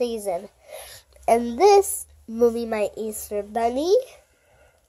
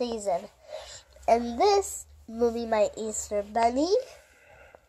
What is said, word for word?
season. And this will be my Easter bunny.